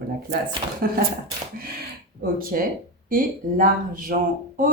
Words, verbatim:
pour la classe. Ok. Et l'argent.